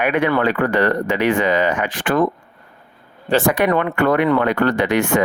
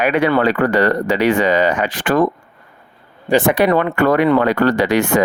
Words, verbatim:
hydrogen molecule, the, that is uh, H two. The second one, chlorine molecule, that is uh,